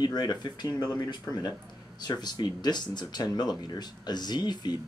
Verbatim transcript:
Feed rate of fifteen millimeters per minute, surface feed distance of ten millimeters, a Z feed